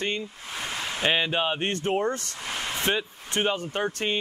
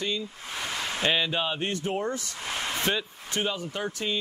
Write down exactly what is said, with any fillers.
And uh, these doors fit two thousand thirteen